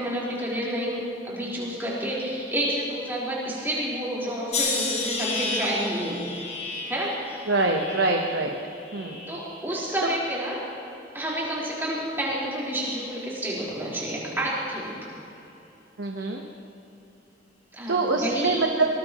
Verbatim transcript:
मैंने अपने career line अभी चूज करके एक से दो साल बाद इससे भी बोर हो जाऊँ, फिर दूसरे साल से ट्राई नहीं है ना। Right right right. तो उस समय पे ना हमें कम से कम पहले तो रिलेशनशिप लेके स्टेबल होना चाहिए, आई थिंक। हम्म। तो हाँ उसमें वही मतलब